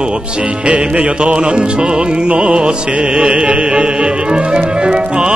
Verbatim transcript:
없이 헤매여 떠난 청로새